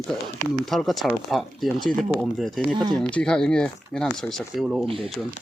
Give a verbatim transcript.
nun thal ka char pha tiang chi te po om ve the ni ka tiang chi kha enge ngen han soi sak te lo om ve chon